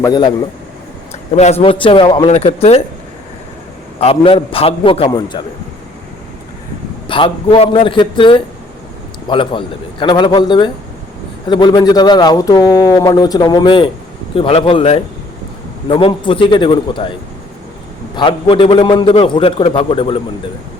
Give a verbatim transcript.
বাজে লাগলো। এবার আসবো হচ্ছে আপনার ক্ষেত্রে আপনার ভাগ্য কেমন যাবে। ভাগ্য আপনার ক্ষেত্রে ভালো ফল দেবে। কেন ভালো ফল দেবে? হয়তো বলবেন যে দাদা রাহু তো মানে হচ্ছে নবমে কেউ ভালো ফল দেয়। নবম প্রতীকে দেখুন কোথায় ভাগ্য ডেভেলপমেন্ট দেবে, হুটহাট করে ভাগ্য ডেভেলপমেন্ট দেবে।